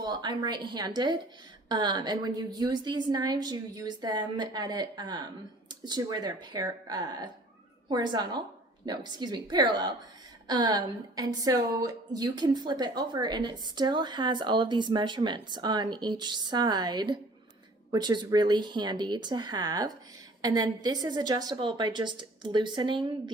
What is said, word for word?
Well, I'm right-handed, um, and when you use these knives, you use them at it um, to where they're par uh, horizontal. No, excuse me, parallel. Um, and so you can flip it over, and it still has all of these measurements on each side, which is really handy to have. And then this is adjustable by just loosening the